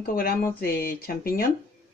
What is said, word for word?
cinco gramos de champiñón,